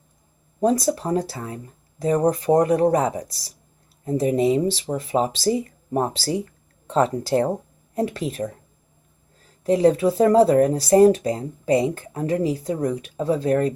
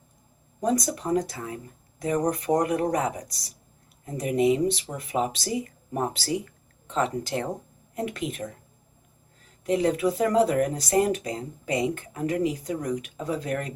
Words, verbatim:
Once upon a time there were four little rabbits, and their names were Flopsy, Mopsy, Cottontail, and Peter. They lived with their mother in a sand bank underneath the root of a very